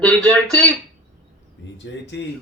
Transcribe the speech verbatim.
B J T. B J T.